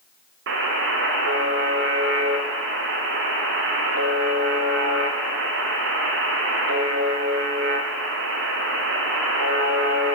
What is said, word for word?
(no speech)